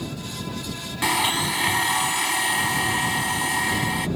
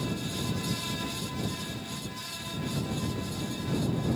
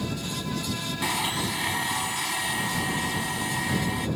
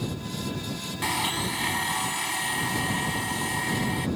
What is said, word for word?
(no speech)